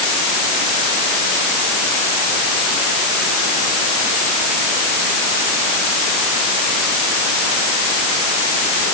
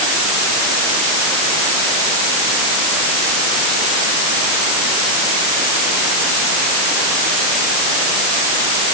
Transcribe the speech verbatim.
(no speech)